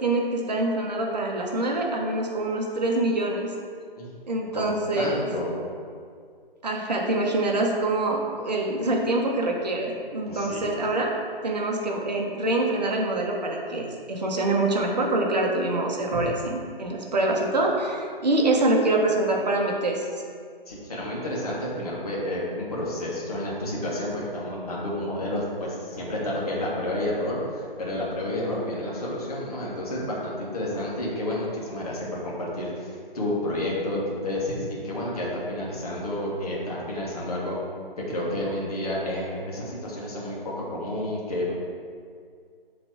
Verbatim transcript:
tiene que estar entrenado para las nueve, al menos con unos tres millones. Hijo, Entonces, tanto. ajá, te imaginarás cómo el, o sea, el tiempo que requiere. Sí. Entonces, ahora tenemos que eh, reentrenar el modelo para que eh, funcione mucho mejor, porque claro, tuvimos errores en, en las pruebas y todo, y eso lo quiero presentar para mi tesis. Sí, suena muy interesante. Al final, pues, es un proceso en tu situación, pues estamos montando un modelo, pues siempre está lo que es la prueba y error, pero de la prueba y error viene la solución, ¿no? Entonces, bastante interesante y qué bueno, muchísimas gracias por compartir tu proyecto, tu tesis y qué bueno que ya está finalizando, eh, estás finalizando algo que creo que hoy en día eh, esas situaciones son muy poco común, que